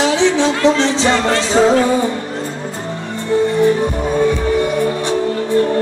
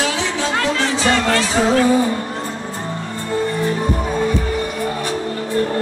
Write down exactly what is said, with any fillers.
Não comente a mais